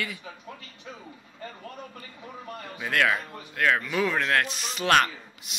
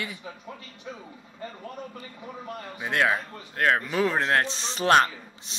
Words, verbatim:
And they are they are moving in that slop.